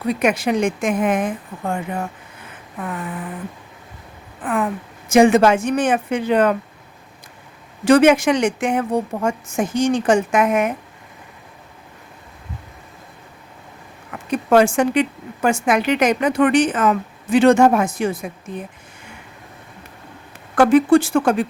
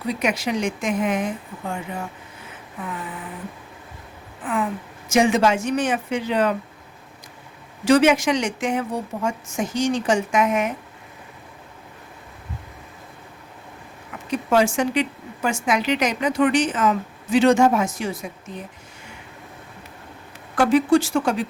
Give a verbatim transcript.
Quick action लेते हैं और आ, आ, जल्दबाजी में या फिर आ, जो भी एक्शन लेते हैं वो बहुत सही निकलता है। आपके पर्सन की पर्सनालिटी टाइप ना थोड़ी विरोधाभासी हो सकती है, कभी कुछ तो कभी